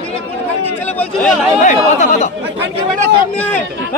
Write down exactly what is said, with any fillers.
ছেলে বলছিল